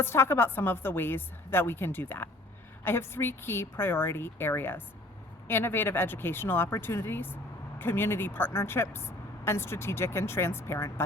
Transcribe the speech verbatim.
let's talk about some of the ways that we can do that. I have three key priority areas: innovative educational opportunities, community partnerships, and strategic and transparent budgeting.